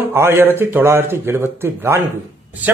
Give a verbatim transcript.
ஆயிரத்தி தொள்ளாயிரத்தி எழுபத்தி நான்கு